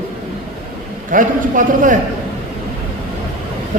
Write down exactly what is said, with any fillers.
काय तुमची पात्रता आहे?